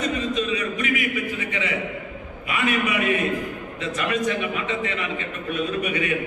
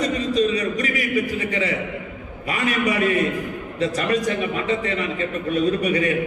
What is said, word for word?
உரிமையை பெற்றிருக்கிற வாணியம்பாடி இந்த தமிழ் சங்க மன்றத்தை நான் கேட்டுக்கொள்ள விரும்புகிறேன்.